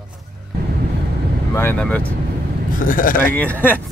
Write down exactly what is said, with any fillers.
Mä en näe möt.